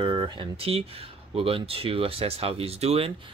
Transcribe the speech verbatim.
M T. We're going to assess how he's doing.